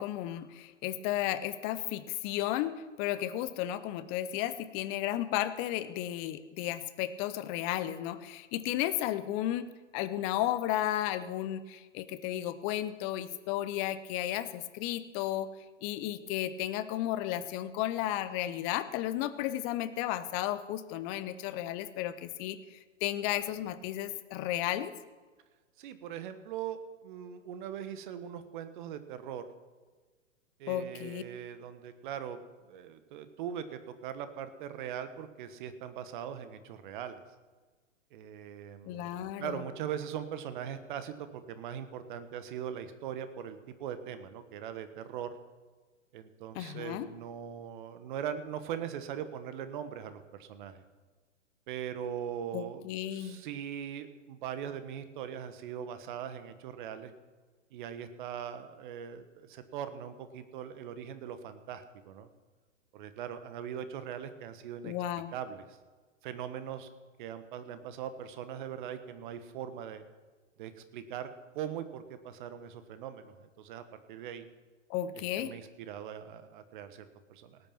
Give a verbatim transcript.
como, mm, esta esta ficción, pero que justo, ¿no? Como tú decías, sí tiene gran parte de de de aspectos reales, ¿no? ¿Y tienes algún alguna obra, algún, eh, qué te digo, cuento, historia que hayas escrito y y que tenga como relación con la realidad? Tal vez no precisamente basado justo, ¿no? En hechos reales, pero que sí tenga esos matices reales. Sí, por ejemplo, mm, una vez hice algunos cuentos de terror, Okey. eh, donde, claro, eh, tu tuve que tocar la parte real porque sí están basados en hechos reales. Em, claro, Claro. muchas veces son personajes tácitos porque más importante ha sido la historia por el tipo de tema, ¿no? Que era de terror. Entonces Ajá. no, no era, no fue necesario ponerle nombres a los personajes. Pero Okey. sí, varias de mis historias han sido basadas en hechos reales y ahí está, eh, se torna un poquito el, el origen de lo fantástico, ¿no? Porque claro, han habido hechos reales que han sido Guau. inexplicables, fenómenos que han, pas- le han pasado a personas de verdad y que no hay forma de, de explicar cómo y por qué pasaron esos fenómenos. Entonces, a partir de ahí es que me he Okey. inspirado a, a- a crear ciertos personajes.